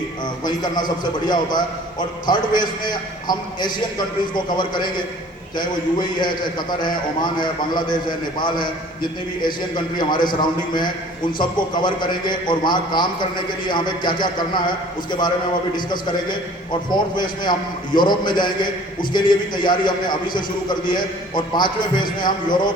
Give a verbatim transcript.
वहीं करना सबसे बढ़िया होता है। और थर्ड फेज में हम एशियन कंट्रीज़ को कवर करेंगे, चाहे वो यूएई है, चाहे कतर है, ओमान है, बांग्लादेश है, नेपाल है, जितनी भी एशियन कंट्री हमारे सराउंडिंग में है उन सबको कवर करेंगे और वहाँ काम करने के लिए हमें क्या क्या करना है उसके बारे में हम अभी डिस्कस करेंगे। और फोर्थ फेज में हम यूरोप में जाएंगे, उसके लिए भी तैयारी हमने अभी से शुरू कर दी है। और पाँचवें फेज में हम यूरोप